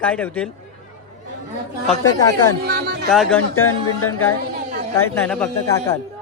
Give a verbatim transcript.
काय ठेवतील फक्त काकान का गंटन बिंटन काय काहीच नाही ना फक्त काकान